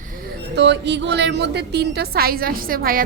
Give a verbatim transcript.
তো ইগলের মধ্যে তিনটা সাইজ আসছে ভাইয়া